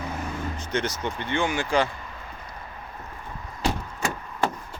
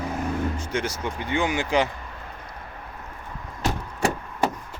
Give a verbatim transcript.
чотири склопідйомника.